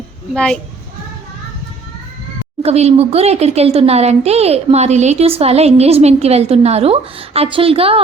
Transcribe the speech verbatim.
Bye. ఇంకా వీళ్ళు ముగ్గురు ఎక్కడికి వెళ్తున్నారంటే మా రిలేటివ్స్ వాళ్ళ ఎంగేజ్మెంట్కి వెళ్తున్నారు. యాక్చువల్గా